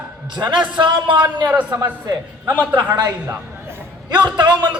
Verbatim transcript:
ಜನಸಾಮಾನ್ಯರ ಸಮಸ್ಯೆ. ನಮ್ಮ ಹತ್ರ ಹಣ ಇಲ್ಲ, ಇವ್ರು ತಗೊಂಬಂದು